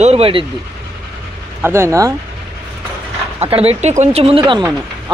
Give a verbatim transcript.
Door బయటిద్ది, అర్థమైందా? అక్కడ పెట్టి కొంచెం ముందుకు అనుమానం